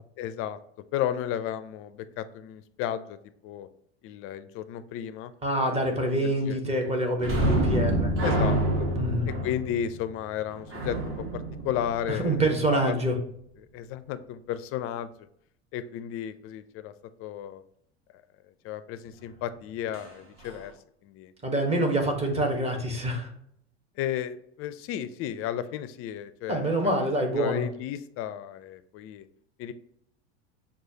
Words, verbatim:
Esatto, però noi l'avevamo beccato in spiaggia tipo il il giorno prima, Ah, dalle perché prevendite, quelle robe lì dei P R. Esatto. E Mh. quindi insomma era un soggetto un po' Un particolare, sembrava personaggio. e esatto, un personaggio e quindi così c'era stato ehm, ci aveva preso in simpatia e viceversa e quindi Vabbè, almeno vi ha fatto entrare gratis. Ehm, uhm, sì, sì, alla fine sì, ehm, Eh, cioè meno ci ha male fatto dai, entrare in buono. lista e poi mi ri